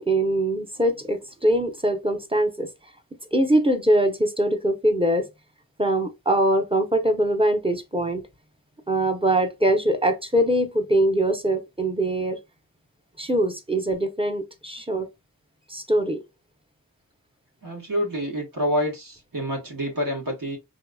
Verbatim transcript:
in such extreme circumstances. It's easy to judge historical figures from our comfortable vantage point, uh, but casual, actually putting yourself in their shoes is a different short story. Absolutely, it provides a much deeper empathy